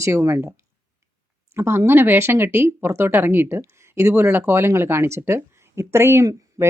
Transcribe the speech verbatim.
സംശയവും വേണ്ട. അപ്പം അങ്ങനെ വേഷം കെട്ടി പുറത്തോട്ട് ഇറങ്ങിയിട്ട് ഇതുപോലുള്ള കോലങ്ങൾ കാണിച്ചിട്ട് ഇത്രയും